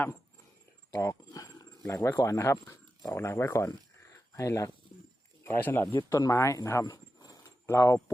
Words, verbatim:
ตอกหลักไว้ก่อนนะครับตอกหลักไว้ก่อนให้หลักไว้สำหรับยึดต้นไม้นะครับเรา